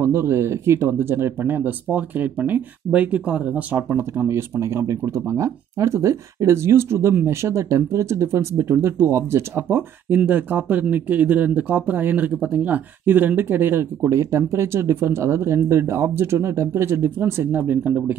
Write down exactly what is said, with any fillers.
வந்து ஒரு ஹீட்டை வந்து ஜென்ரேட் பண்ணி அந்த ஸ்பார்க் கிரியேட் பண்ணி பைக்கு கார் எல்லாம் ஸ்டார்ட் பண்ணுறதுக்கு நம்ம யூஸ் பண்ணிக்கிறோம் அப்படின்னு கொடுத்துருப்பாங்க. அடுத்தது it is use to the measure the temperature difference between the two objects. அப்போ இந்த காப்பர் நிக்கு இது ரெண்டு காப்பர் அயன் இருக்குது பார்த்தீங்களா, இது ரெண்டுக்கு இடையில இருக்கக்கூடிய டெம்பரேச்சர் டிஃபரன்ஸ், அதாவது ரெண்டு ஆப்ஜெக்ட் ஒன்று டெம்பரேச்சர் டிஃபரன்ஸ் என்ன அப்படின்னு கண்டுபிடிக்க